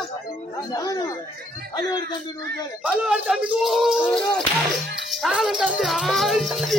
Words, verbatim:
பழுவாடி தம்பி நூறு பழுவாடி தம்பி நூறு காலம் தம்பி